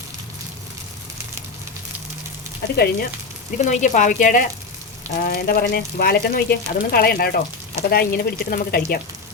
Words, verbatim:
അത് കഴിഞ്ഞ് ഇതിപ്പോൾ നോക്കിയാൽ പാവയ്ക്കയുടെ എന്താ പറയുന്നത് വാലറ്റെന്ന് നോക്കിയാൽ അതൊന്നും കളയണ്ട കേട്ടോ. അപ്പോൾ അതാ ഇങ്ങനെ പിടിച്ചിട്ട് നമുക്ക് കഴിക്കാം.